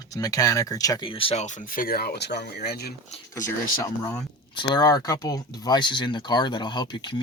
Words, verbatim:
to the mechanic or check it yourself and figure out what's wrong with your engine, because there is something wrong. So there are a couple devices in the car that'll help you communicate